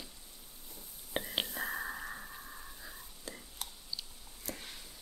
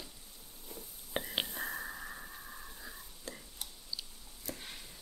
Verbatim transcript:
Relájate.